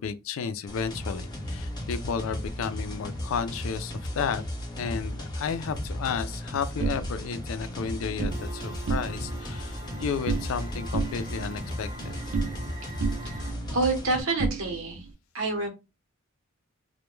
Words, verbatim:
big change eventually. People are becoming more conscious of that. And I have to ask, have you ever eaten a carinderia that surprised you with something completely unexpected? Oh, definitely. I re-